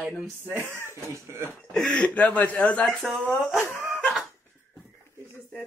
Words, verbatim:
I'm saying. Not much else I told.